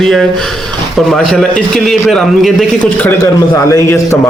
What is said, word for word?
है और माशाल्लाह इसके लिए फिर हम ये देखिए कुछ खड़े गर्म मसाले ये इस्तेमाल